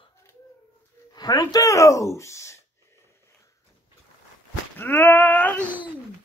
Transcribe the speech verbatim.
I'm Thanos!